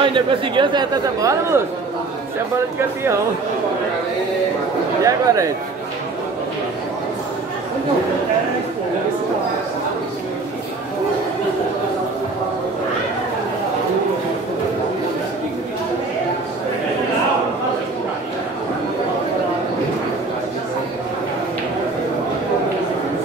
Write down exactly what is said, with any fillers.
Ainda conseguiu acertar essa bola, moço? Essa é a bola de campeão. E agora, Ed?